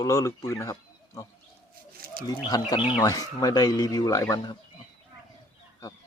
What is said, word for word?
โลลึกปืนนะครับเนาะลิ้นพันกันนิดหน่อยไม่ได้รีวิวหลายวันครับครับ